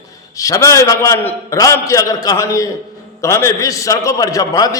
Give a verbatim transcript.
शब भगवान राम की अगर कहानी है तो हमें बीस सड़कों पर जब बांधी